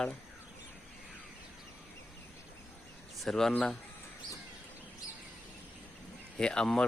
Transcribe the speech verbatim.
सर्वांना हे अमर